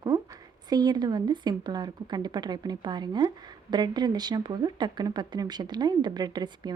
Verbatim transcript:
இருக்கும். செய்கிறது வந்து சிம்பிளாக இருக்கும். கண்டிப்பாக ட்ரை பண்ணி பாருங்கள். ப்ரெட் இருந்துச்சுன்னா போதும், டக்குன்னு பத்து நிமிஷத்தில் இந்த ப்ரெட் ரெசிபியை